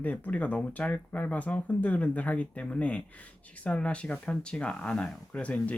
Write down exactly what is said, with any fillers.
근데 뿌리가 너무 짧아서 흔들흔들 하기 때문에 식사를 하기가 편치가 않아요. 그래서 이제